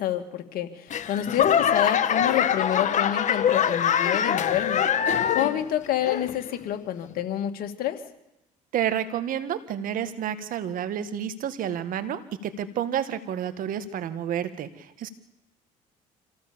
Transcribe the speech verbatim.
Porque cuando estoy estresada, como lo primero que me encuentro en mi vida es de moverme. ¿Cómo evito caer en ese ciclo cuando tengo mucho estrés? Te recomiendo tener snacks saludables listos y a la mano y que te pongas recordatorios para moverte. Es